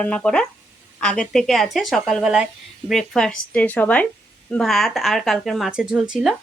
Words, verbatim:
রান্না করা আগের থেকে আছে। সকালবেলায় ব্রেকফাস্টে সবাই ভাত আর কালকের মাছের ঝোল ছিল,